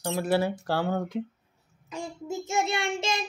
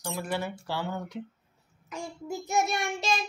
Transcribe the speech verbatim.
समजलं नाही? का म्हणत होती? बिचारी अंडी